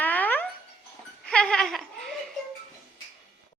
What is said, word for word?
(no speech)